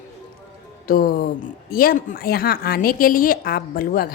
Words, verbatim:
तो यह यहाँ आने के लिए आप बलुआ